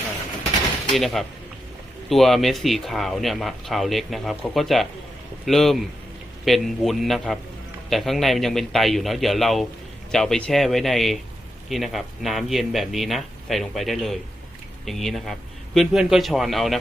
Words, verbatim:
นี่นะครับตัวเม็ดสีขาวเนี่ยมาขาวเล็กนะครับเขาก็จะเริ่มเป็นวุ้นนะครับแต่ข้างในมันยังเป็นไตอยู่เนาะเดี๋ยวเราจะเอาไปแช่ไว้ในนี่นะครับน้ำเย็นแบบนี้นะใส่ลงไปได้เลยอย่างนี้นะครับเพื่อนๆก็ช้อนเอานะ